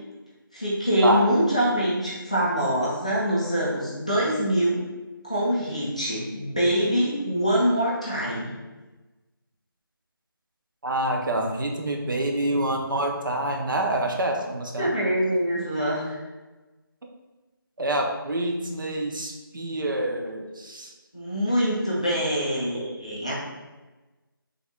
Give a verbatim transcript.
Fiquei Tá. mundialmente famosa nos anos dois mil com o hit Baby One More Time. Ah, aquela Hit Me Baby One More Time, né? Eu acho que é essa a música, É né? mesmo. É a Britney Spears. Muito bem.